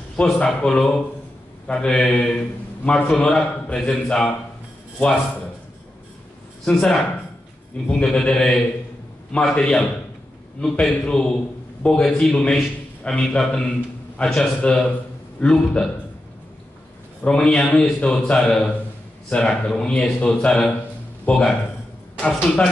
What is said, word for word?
fost acolo, care m-ați onorat cu prezența voastră. Sunt sărac, din punct de vedere material. Nu pentru bogății lumești am intrat în această luptă. România nu este o țară săracă, România este o țară bogată. Ascultați